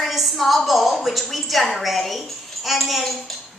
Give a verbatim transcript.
in a small bowl, which we've done already, and then